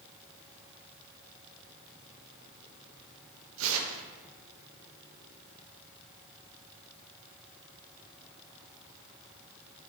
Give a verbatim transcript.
(no speech)